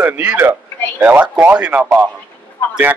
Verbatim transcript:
anilha, ela corre na barra. Tem a